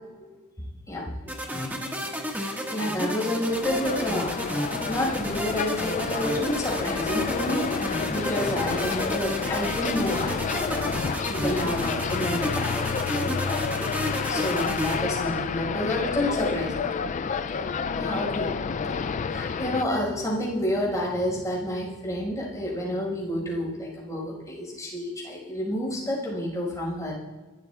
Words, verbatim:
ya. Nah, lalu yang kedua, not very surprising because I didn't know then I didn't so that is not it's surprising. Okay. You know, uh, something weird that is that my friend, uh, whenever we go to like a burger place, she try removes the tomato from her